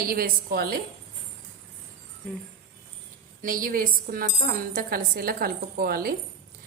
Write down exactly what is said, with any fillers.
నెయ్యి వేసుకోవాలి. నెయ్యి వేసుకున్నాక అంతా కలిసేలా కలుపుకోవాలి.